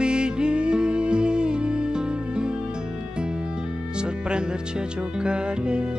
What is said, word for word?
sorprenderci a giocare.